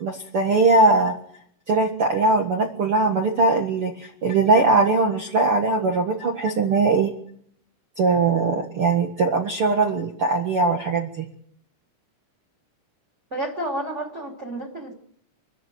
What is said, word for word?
بس هي طلعت تقليعة والبنات كلها عملتها، اللي اللي لايقة عليها واللي مش لايقة عليها جربتها، بحيث ان هي ايه ت... يعني تبقى ماشية ورا التقليع والحاجات دي. بجد هو انا برضو من الترندات